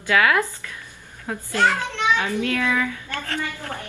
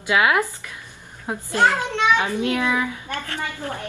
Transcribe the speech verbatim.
Desk. Let's see. Our mirror. That's my toy.